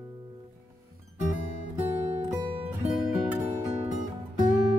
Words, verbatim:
(no speech)